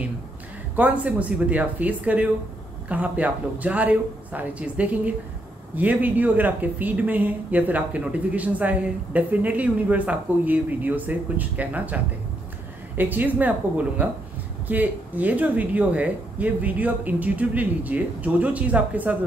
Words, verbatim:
कौन से मुसीबतें आप फेस कर रहे हो, कहाँ पे आप लोग जा रहे हो, सारी चीज देखेंगे। ये वीडियो अगर आपके फीड में है या फिर आपके नोटिफिकेशंस आए हैं, डेफिनेटली यूनिवर्स आपको ये वीडियो से कुछ कहना चाहते हैं। एक चीज मैं आपको बोलूंगा कि ये जो वीडियो है, ये वीडियो आप इंट्यूटिवली लीजिए। जो जो चीज आपके साथ